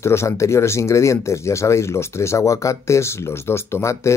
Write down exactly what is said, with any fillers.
Nuestros anteriores ingredientes, ya sabéis, los tres aguacates, los dos tomates,